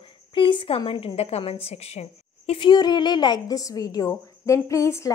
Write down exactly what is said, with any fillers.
please comment in the comment section. If you really like this video, then please like